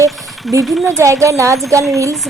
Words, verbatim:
বিভিন্ন জায়গায় নাচ গান রিলস